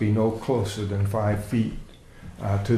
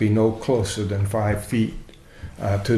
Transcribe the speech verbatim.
be no closer than five feet uh, to